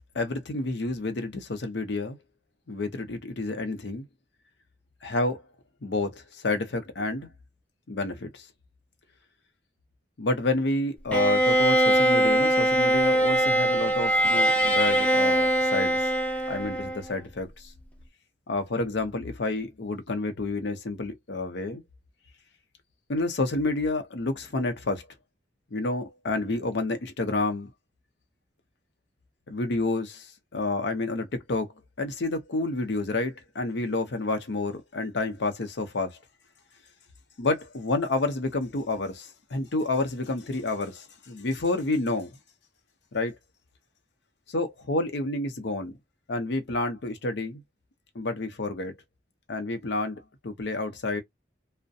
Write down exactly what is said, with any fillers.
Everything we use, whether it is social media, whether it, it is anything, have both side effect and benefits. But when we uh, talk about social media, you know, social media also have a lot of you know bad uh, sides. I mean, to say the side effects. Uh, for example, if I would convey to you in a simple uh, way, you know, social media looks fun at first, you know, and we open the Instagram videos, uh, I mean, on the TikTok, and see the cool videos, right? And we laugh and watch more, and time passes so fast. But one hours become two hours, and two hours become three hours. Before we know, right? So whole evening is gone, and we plan to study, but we forget, and we planned to play outside,